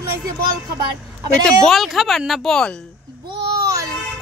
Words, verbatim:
বল খাবার, এটা বল খাবার না বল বল